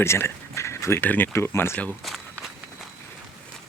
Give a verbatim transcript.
പേടിച്ചാൽ വീട്ടുകാർ ഞെട്ടു മനസ്സിലാവും.